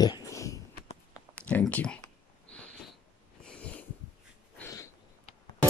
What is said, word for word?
Thank you.